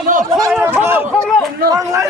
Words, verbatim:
বাংলায়